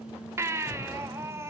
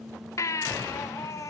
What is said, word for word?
(no speech)